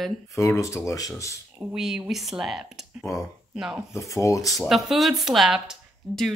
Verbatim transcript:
Food was delicious. We we slept. Well, no. The food slapped. The food slapped. Dude.